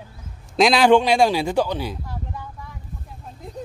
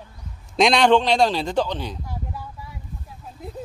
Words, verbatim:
này na ruộng này đâu này thứ tội này